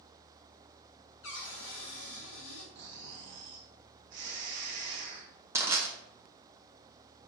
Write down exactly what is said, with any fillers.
(no speech)